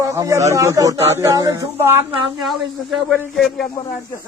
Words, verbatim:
Kamu lari ke kota dia. Sumbang namanya, alis saya berikan yang beranjak.